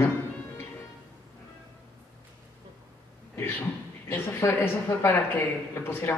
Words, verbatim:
¿Eso? Eso fue, eso fue para que le pusieran